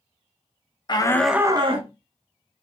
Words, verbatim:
Ah!